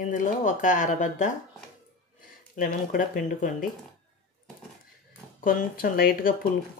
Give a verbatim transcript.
ఇందులో ఒక అరబద్ద లెమన్ కూడా పిండుకోండి. కొంచెం లైట్గా పులుపు